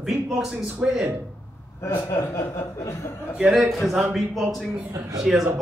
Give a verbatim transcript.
Beatboxing squared. Get it? Because I'm beatboxing. She has a